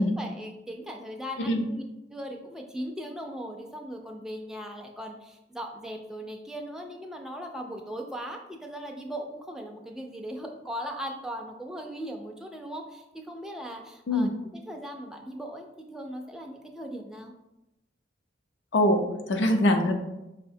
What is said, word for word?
cũng phải tính cả thời gian Ừm, ăn ừm. nghỉ trưa thì cũng phải chín tiếng đồng hồ, thế xong rồi còn về nhà lại còn dọn dẹp rồi này kia nữa. Nếu như mà nó là vào buổi tối quá thì thật ra là đi bộ cũng không phải là một cái việc gì đấy h quá là an toàn, nó cũng hơi nguy hiểm một chút đấy, đúng không? Thì không biết là, ờ, những Ừm. cái thời gian mà bạn đi bộ ấy, thì thường nó sẽ là những cái thời điểm nào? Ồ, thật ra rằng